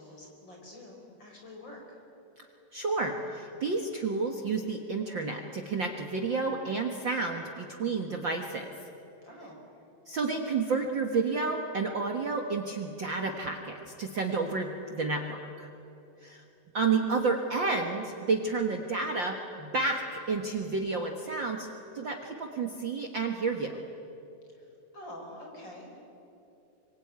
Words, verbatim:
tools, like Zoom, actually work? Sure, these tools use the internet to connect video and sound between devices. Oh, So they convert your video and audio into data packets to send over the network. On the other end, they turn the data back into video and sounds so that people can see and hear you. oh, okay.